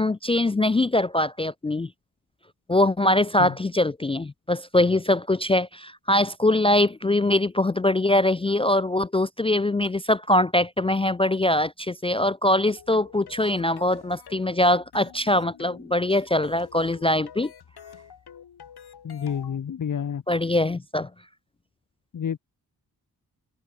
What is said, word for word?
Change नहीं कर पाते अपनी, वो हमारे साथ ही चलती हैं, बस वही सब कुछ है। हाँ, स्कूल लाइफ भी मेरी बहुत बढ़िया रही और वो दोस्त भी अभी मेरे सब कांटेक्ट में है बढ़िया अच्छे से। और कॉलेज तो पूछो ही ना, बहुत मस्ती मजाक, अच्छा मतलब बढ़िया चल रहा है कॉलेज लाइफ भी, जी जी बढ़िया है। बढ़िया है सब। जी।